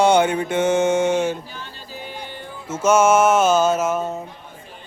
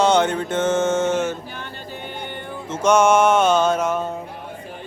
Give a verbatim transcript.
Hari Vitthal Tukaram